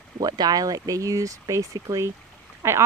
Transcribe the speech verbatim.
what dialect they use, basically. I